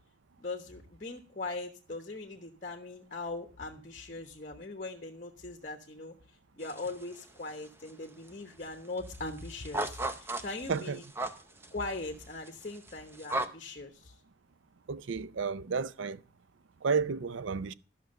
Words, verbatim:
Does being quiet, does it really determine how ambitious you are? Maybe when they notice that you know you are always quiet, and they believe you are not ambitious. Can you be quiet and at the same time you are ambitious? Okay, um, that's fine. Quiet people have ambition.